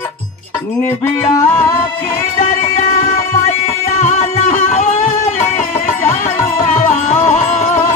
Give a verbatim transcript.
निबिया की दरिया मैया नहावली जालुआ